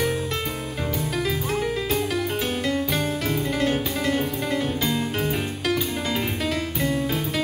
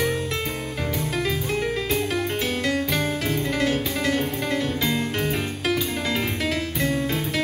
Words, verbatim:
(no speech)